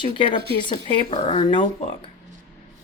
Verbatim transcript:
you get a piece of paper or a notebook.